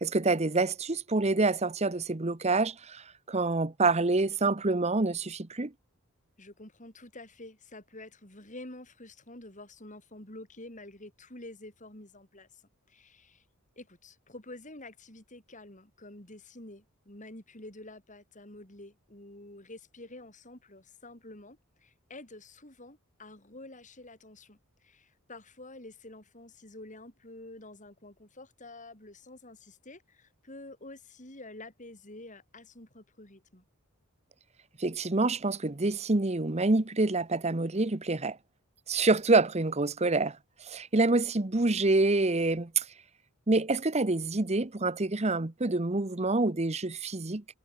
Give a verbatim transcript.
Est-ce que tu as des astuces pour l'aider à sortir de ces blocages quand parler simplement ne suffit plus? Je comprends tout à fait. Ça peut être vraiment frustrant de voir son enfant bloqué malgré tous les efforts mis en place. Écoute, proposer une activité calme comme dessiner, manipuler de la pâte à modeler ou respirer ensemble simplement aide souvent à relâcher la tension. Parfois, laisser l'enfant s'isoler un peu dans un coin confortable sans insister peut aussi euh, l'apaiser euh, à son propre rythme. Effectivement, je pense que dessiner ou manipuler de la pâte à modeler lui plairait, surtout après une grosse colère. Il aime aussi bouger et mais est-ce que tu as des idées pour intégrer un peu de mouvement ou des jeux physiques?